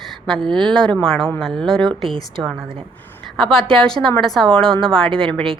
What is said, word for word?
നല്ലൊരു മണവും നല്ലൊരു ടേസ്റ്റുമാണ് അതിന്. അപ്പോൾ അത്യാവശ്യം നമ്മുടെ സവോള ഒന്ന് വാടി വരുമ്പോഴേക്കും